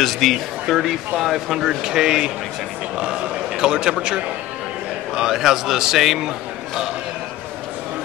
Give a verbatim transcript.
Is the thirty-five hundred K uh, color temperature. Uh, it has the same uh,